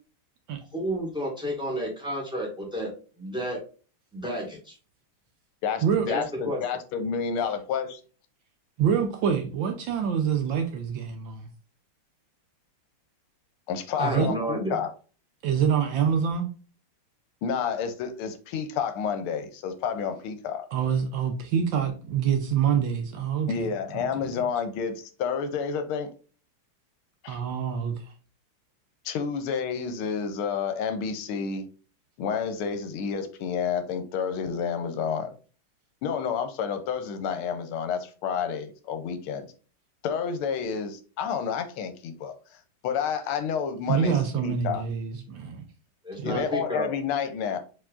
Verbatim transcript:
who's gonna take on that contract with that that baggage? That's Real, that's, that's the that's the million dollar question. Real quick, what channel is this Lakers game on? It's probably on Peacock. Is it on Amazon? Nah, it's the, it's Peacock Mondays, so it's probably on Peacock. Oh, it's, oh, Peacock gets Mondays. Oh, okay. Yeah, Amazon gets Thursdays, I think. Oh, okay. Tuesdays is uh, N B C. Wednesdays is E S P N. I think Thursdays is Amazon. No, no, I'm sorry. No, Thursdays is not Amazon. That's Fridays or weekends. Thursday is, I don't know. I can't keep up. But I, I know Mondays is so Peacock. Many days, man. It's yeah, they're on every night now.